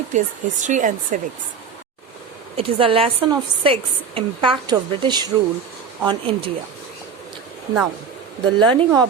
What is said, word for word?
is history and civics. It is a lesson of six, impact of British rule on India. Now, the learning of